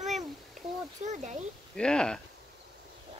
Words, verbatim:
I'm in pool too, Daddy. Yeah.